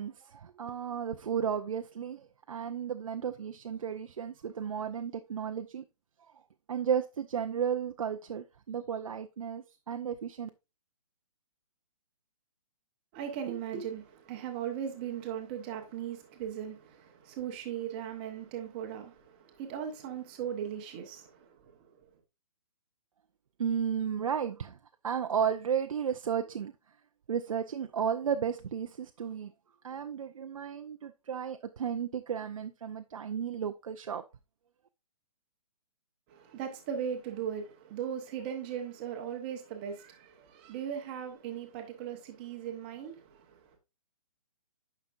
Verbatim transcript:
Uh, the food, obviously, and the blend of Asian traditions with the modern technology, and just the general culture, the politeness, and the efficiency. I can imagine. I have always been drawn to Japanese cuisine, sushi, ramen, tempura. It all sounds so delicious. Mm, right. I'm already researching, researching all the best places to eat. I am determined to try authentic ramen from a tiny local shop. That's the way to do it. Those hidden gems are always the best. Do you have any particular cities in mind?